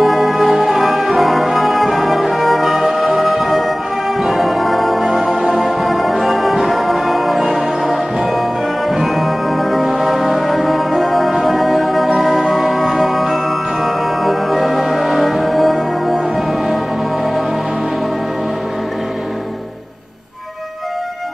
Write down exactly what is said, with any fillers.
(no speech)